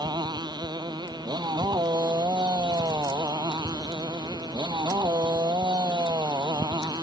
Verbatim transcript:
(no speech)